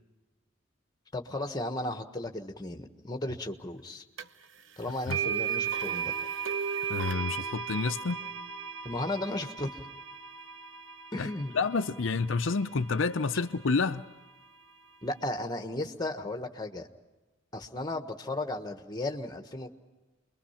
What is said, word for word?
طب خلاص يا عم، انا هحط لك الاثنين مودريتش وكروس، طالما انا انا شفتهم بقى. آه، مش هتحط انيستا؟ ما هو انا ده ما شفتهم. لا بس يعني انت مش لازم تكون تابعت مسيرته كلها. لا انا انيستا هقول لك حاجه، اصل انا بتفرج على الريال من ألفين